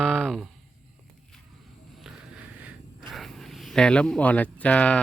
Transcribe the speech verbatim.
แดดเริ่มอ่อนแล้วจ้า